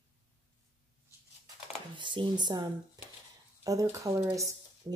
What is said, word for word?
I've seen some other colorists